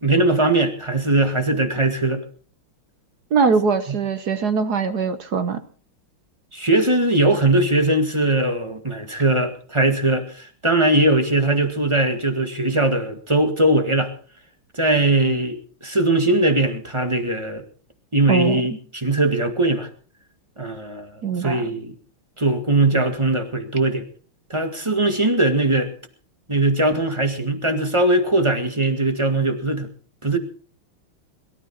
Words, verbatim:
没那么方便，还是还是得开车。那如果是学生的话，也会有车吗？学生有很多学生是买车开车，当然也有一些他就住在就是学校的周周围了，在市中心那边，他这个因哦，为停车比较贵嘛，呃，明白。所以坐公共交通的会多一点。它市中心的那个那个交通还行，但是稍微扩展一些，这个交通就不是特不是